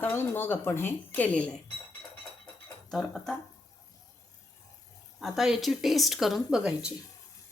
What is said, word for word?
तळून मग आपण हे केलेलं आहे. तर आता आता याची टेस्ट करून बघायची.